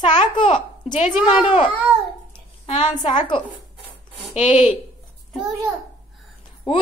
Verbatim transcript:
ಸಾಕು ಜೇಜಿ ಮಾಡು ಹಾ ಸಾಕು ಏಯ್